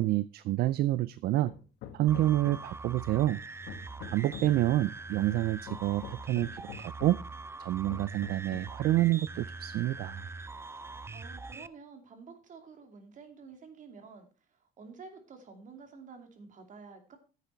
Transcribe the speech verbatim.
이 중단 신호를 주거나 환경을 바꿔보세요. 반복되면 영상을 찍어 패턴을 기록하고 전문가 상담에 활용하는 것도 좋습니다. 어, 그러면 반복적으로 문제 행동이 생기면 언제부터 전문가 상담을 좀 받아야 할까?